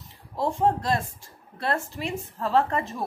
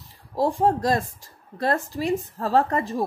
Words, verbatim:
O for gust. Gust means हवा का झोंका.